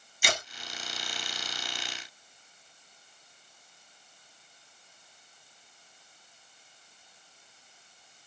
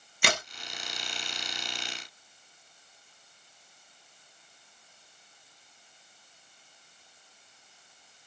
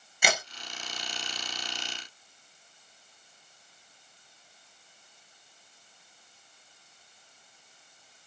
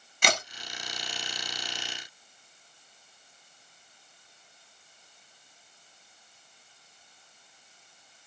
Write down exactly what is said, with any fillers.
(no speech)